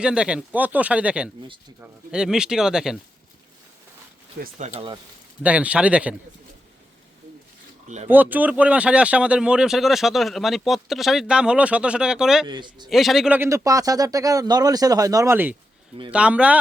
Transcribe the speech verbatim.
Design দেখেন কত শাড়ি দেখেন, মিষ্টি কালার, এই যে মিষ্টি কালার দেখেন, পেস্তা কালার দেখেন, শাড়ি দেখেন প্রচুর পরিমাণ শাড়ি আসছে আমাদের মরিয়ম শাড়ি করে সতেরো, মানে প্রত্যেকটা শাড়ির দাম হলো সতেরোশো টাকা করে। এই শাড়িগুলো কিন্তু পাঁচ হাজার টাকা নর্মালি সেল হয় নর্মালি। তো আমরা